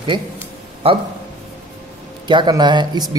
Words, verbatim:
okay, अब क्या करना है, इस